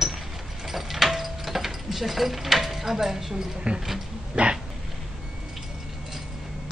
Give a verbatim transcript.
Jaquette. Ah bah, je vais vous faire.